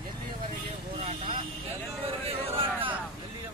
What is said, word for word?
ಎಲ್ಲಿಯವರೆಗೆ ಹೋರಾಟ